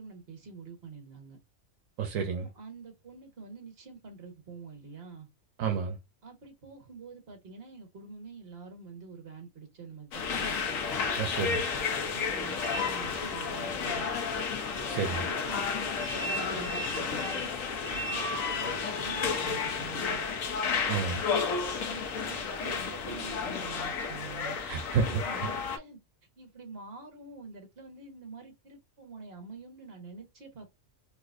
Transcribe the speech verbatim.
திருமணம் பேசி முடிவு பண்ணியிருந்தாங்க. ஓ! இப்போ சரிங்க. அந்த பொண்ணுக்கு வந்து நிச்சயம் பண்றதுக்கு போவோம் இல்லையா? ஆமா. அப்படி போகும்போது பார்த்தீங்கன்னா, எங்க குடும்பமே எல்லாரும் வந்து ஒரு வேன் பிடிச்சு அந்த மாதிரி போயிட்டோம். ஓ! சரி. அ எல்லாரும் வந்து போயிட்டோம். சரிங்க. அப்போ ஆ. இந்த இடத்துல இப்படி மாறும். இந்த இடத்துல வந்து இந்த மாரி திருப்புமுனை அமையும்னு நான் நெனச்சே பாக்